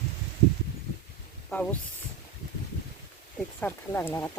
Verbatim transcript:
पाऊस एकसारखा लागला आता.